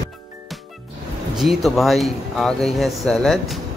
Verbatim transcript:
जी तो भाई आ गई है सैलेड।